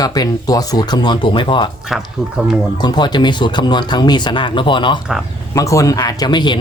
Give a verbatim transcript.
ก็เป็นตัวสูตรคำนวณถูกไหมพ่อครับสูตรคำนวณคุณพ่อจะมีสูตรคำนวณทั้งมีสนาคนะพ่อเนาะครับบางคนอาจจะไม่เห็น